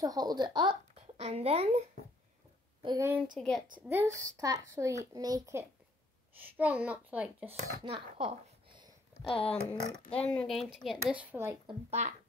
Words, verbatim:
to hold it up, and then we're going to get this to actually make it strong, not to like just snap off. Um, then we're going to get this for like the back